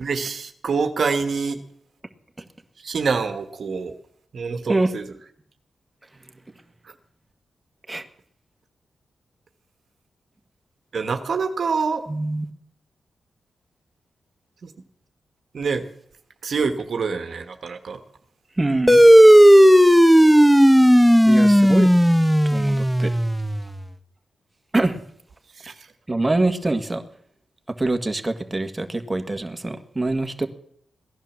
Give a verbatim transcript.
ぜひ豪快に非難をこうものともせず、いやなかなかね強い心だよね、なかなか。うん。いやすごいと思う。だってまあ前の人にさアプローチ仕掛けてる人は結構いたじゃん。その前の人